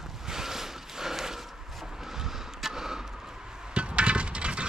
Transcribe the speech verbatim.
(no speech)